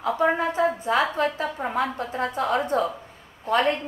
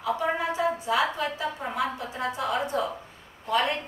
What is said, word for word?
अपहरणाचा जात वैधता प्रमाणपत्राचा अर्ज कॉलेज